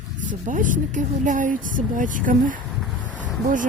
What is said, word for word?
Собачники гуляють з собачками. Боже,